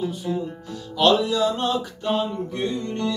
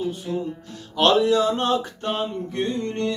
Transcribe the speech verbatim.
Al yanaktan gül